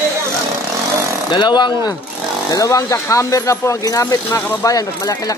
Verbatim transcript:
Dalawang, dalawang jackhammer na po ang ginamit mga kababayan. Mas malaki-laki.